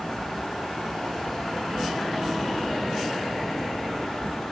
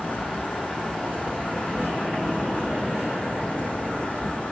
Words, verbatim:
(no speech)